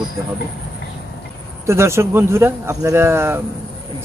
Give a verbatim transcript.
করতে হবে। তো দর্শক বন্ধুরা, আপনারা